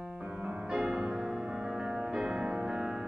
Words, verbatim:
(no speech)